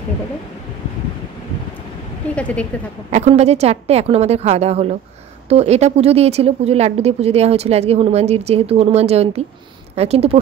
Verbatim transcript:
এভাবে ঠিক আছে, দেখতে থাকো। এখন বাজে চারটে, এখন আমাদের খাওয়া দাওয়া হলো। তো এটা পুজো দিয়েছিল, পুজো লাড্ডু দিয়ে পুজো দেওয়া হয়েছিল আজকে হনুমানজির, যেহেতু হনুমান জয়ন্তী। কিন্তু